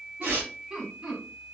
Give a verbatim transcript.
(no speech)